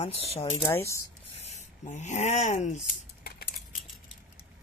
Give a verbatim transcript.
Sorry guys, my hands.